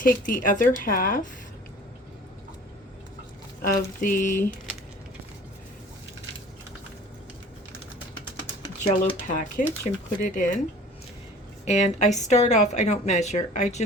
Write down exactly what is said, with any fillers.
Take the other half of the Jello package and put it in. And I start off, I don't measure, I just